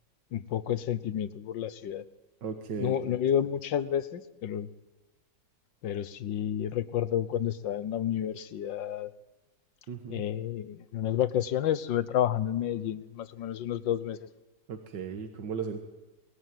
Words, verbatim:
un poco el sentimiento por la ciudad. Ok, No, no he ido muchas veces, pero, pero sí recuerdo cuando estaba en la universidad, ujú, eh, en unas vacaciones estuve trabajando en Medellín, más o menos unos dos meses. ok, ¿y cómo lo hacen?